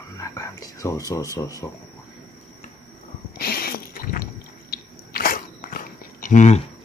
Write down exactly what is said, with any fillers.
こんな感じ。そうそうそうそう。うん。